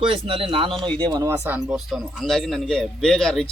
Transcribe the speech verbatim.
ವಯಸ್ಸಿನಲ್ಲಿ ನಾನು ಇದೇ ವನವಾಸ ಅನುಭವಿಸ್ತಾನು. ಹಂಗಾಗಿ ನನಗೆ ಬೇಗ ರೀಚ್